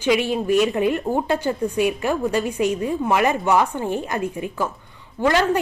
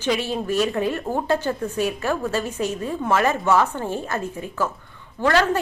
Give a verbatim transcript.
செடியின் வேர்களில் ஊட்டச்சத்து சேர்க்க உதவி செய்து மலர் வாசனையை அதிகரிக்கும். உலர்ந்த